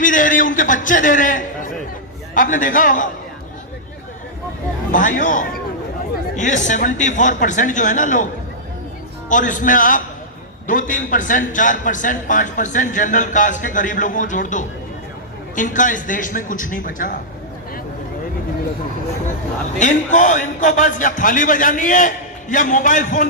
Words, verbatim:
भी दे रही है, उनके बच्चे दे रहे हैं, आपने देखा होगा। भाइयों ये चौहत्तर परसेंट जो है ना लोग, और इसमें आप दो तीन परसेंट चार परसेंट पांच परसेंट जनरल कास्ट के गरीब लोगों को जोड़ दो, इनका इस देश में कुछ नहीं बचा। इनको इनको बस या थाली बजानी है या मोबाइल फोन